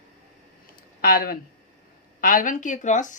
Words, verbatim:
are one, are one के across